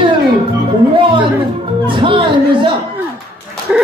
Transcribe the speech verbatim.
Two, one, time is up.